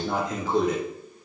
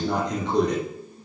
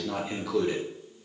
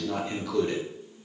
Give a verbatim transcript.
not included.